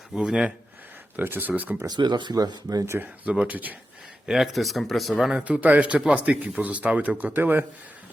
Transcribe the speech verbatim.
głównie. To jeszcze sobie skompresuję za chwilę, będziecie zobaczyć, jak to jest skompresowane. Tutaj jeszcze plastiki pozostały, tylko tyle.